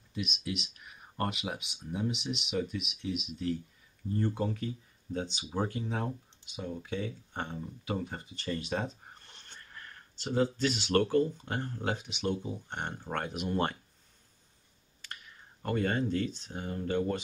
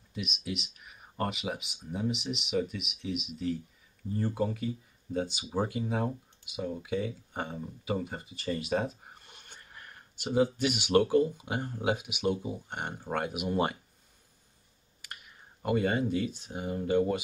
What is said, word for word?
This is Archlabs Nemesis, so this is the new Conky that's working now. So okay, um, don't have to change that. So that this is local, uh, left is local and right is online. Oh yeah, indeed, um, there was